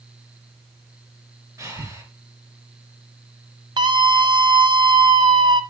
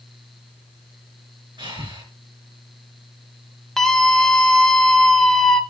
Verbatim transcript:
(no speech)